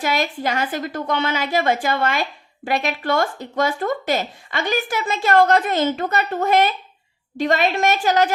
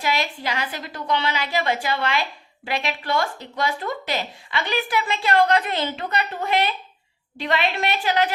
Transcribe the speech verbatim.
बचा x, यहाँ से भी टू कॉमन आ गया, बचा y, bracket close, equals to ten. अगली स्टेप में क्या होगा, जो इंटू का टू है डिवाइड में चला